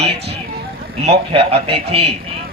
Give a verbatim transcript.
मुख्य अतिथि